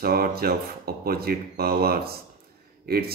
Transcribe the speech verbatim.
charge of opposite powers. Its